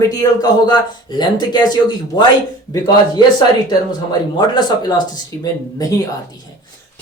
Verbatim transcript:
Material का होगा, length कैसी होगी, वाई, बिकॉज ये सारी टर्म्स हमारी मॉडुलस ऑफ इलास्टिसिटी में नहीं आती है।